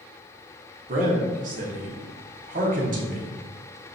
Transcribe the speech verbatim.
"Friend," said he, "hearken to me.